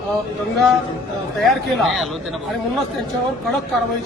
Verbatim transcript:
गंगा तयार केला आणि म्हणूनच त्यांच्यावर कडक कारवाई